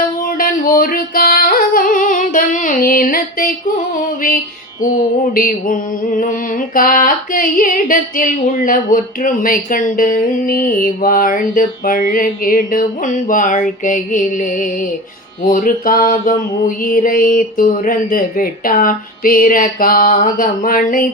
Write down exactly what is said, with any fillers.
ஒரு காகம் தன் இனத்தை கூவி கூடி உண்ணும் காக்கை இடத்தில் உள்ள ஒற்றுமை கண்டு நீ வாழ்ந்து பழகிடு உன் வாழ்க்கையிலே. ஒரு காகம் உயிரை துறந்து விட்டால் பிற காகம் அனை